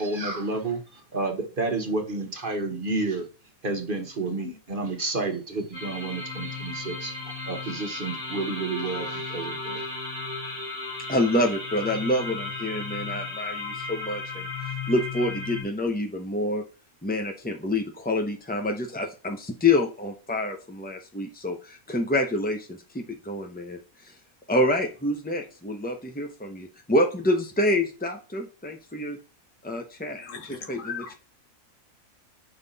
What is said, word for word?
whole another level. Uh, that, that is what the entire year has been for me, and I'm excited to hit the ground running twenty twenty-six, uh, positioned really, really well because of that. I love it, brother. I love what I'm hearing, man. I admire you so much and look forward to getting to know you even more. Man, I can't believe the quality time. I just, I, I'm still on fire from last week, so congratulations. Keep it going, man. All right, who's next? Would love to hear from you. Welcome to the stage, Doctor. Thanks for your uh, chat. Participating in the chat.